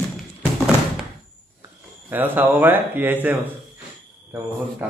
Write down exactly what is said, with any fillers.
চাব পাৰে কি আহিছে বহুত